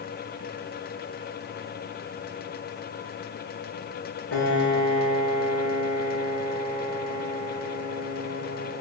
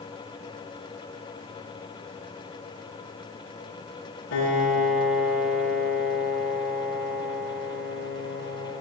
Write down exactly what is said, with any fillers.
(no speech)